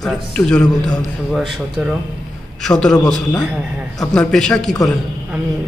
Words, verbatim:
একটু জোরে বলতে হবে। বয়স সতেরো। সতেরো বছর না? হ্যাঁ হ্যাঁ। আপনার পেশা কি করেন? আমি